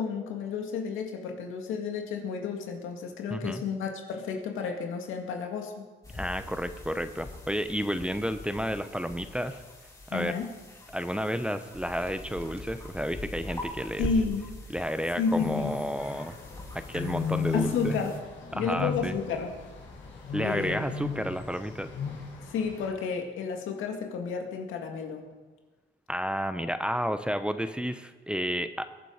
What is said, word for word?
con, con el dulce de leche, porque el dulce de leche es muy dulce, entonces creo que es Ujú. un match perfecto para que no sea empalagoso. Ah, correcto, correcto. Oye, y volviendo al tema de las palomitas, a ver, Ajá. ¿alguna vez las, las has hecho dulces? O sea, viste que hay gente que les, Sí, les agrega sí. como aquel montón de dulce. Azúcar. Yo le Ajá, pongo sí. azúcar. ¿Les agregas Eh, azúcar a las palomitas? sí, porque el azúcar se convierte en caramelo. Ah, mira, ah, o sea, vos decís, eh,